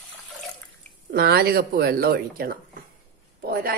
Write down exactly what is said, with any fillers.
നാല് കപ്പ് വെള്ളം ഒഴിക്കണം. പോരാ